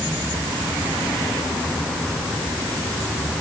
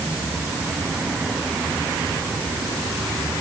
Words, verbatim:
(no speech)